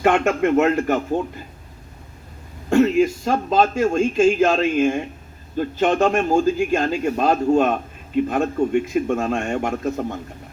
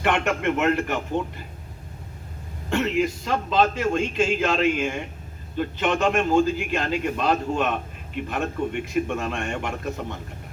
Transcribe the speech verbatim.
Startup में world का fourth है। ये सब बातें वही कही जा रही हैं जो चौदह में मोदी जी के आने के बाद हुआ कि भारत को विकसित बनाना है, भारत का सम्मान करना है।